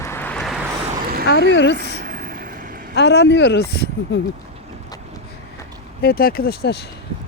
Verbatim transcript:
Arıyoruz. Aranıyoruz. Evet arkadaşlar.